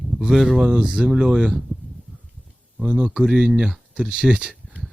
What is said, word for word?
вирвано з землею. Воно коріння торчить.